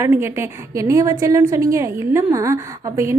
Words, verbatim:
கேட்டேன். என்னைய வச்சல்லன்னு சொன்னீங்க? இல்லைம்மா. அப்போ என்ன